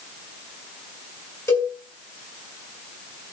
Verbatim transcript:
(no speech)